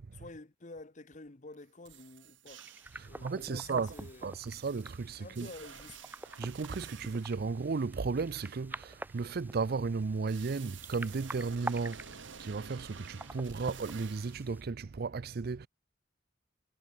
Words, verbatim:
Soit il peut intégrer une bonne école ou, ou pas. En fait, c'est Donc ça, c'est ah, c'est ça le truc, c'est un que peu injuste. j'ai compris ce que tu veux dire. En gros, le problème, c'est que le fait d'avoir une moyenne comme déterminant qui va faire ce que tu pourras, les études auxquelles tu pourras accéder